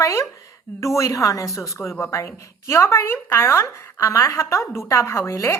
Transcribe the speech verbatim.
পাৰিম দুই ধৰণে চুজ কৰিব পাৰিম কিয় পাৰিম কাৰণ আমাৰ হাতত দুটা ভাৱেলে